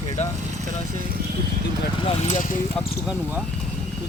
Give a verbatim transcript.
खेड़ा इस तरह से कुछ दुर्घटना हुई या कोई अपशुभन हुआ